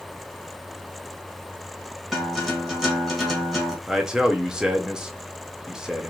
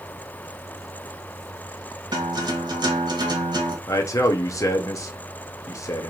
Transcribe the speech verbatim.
I tell you, Sadness, he said